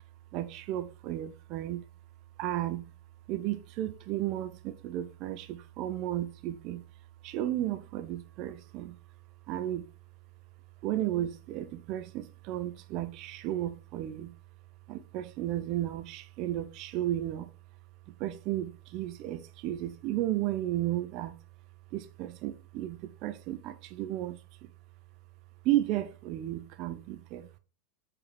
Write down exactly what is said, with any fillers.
like show up for your friend, and maybe two three months into the friendship, four months, you've been showing up for this person, and when it was the, the person's turn to like show up for you, and the person doesn't now sh- end up showing up, the person gives excuses even when you know that this person, if the person actually wants to be there for you, can be there.